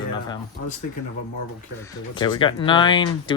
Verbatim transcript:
Yeah, enough ammo. I was thinking of a Marvel character. What's okay, we got nine. Do